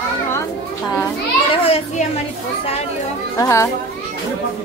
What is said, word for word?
Ajá. Conejo de cien, mariposario. Ajá.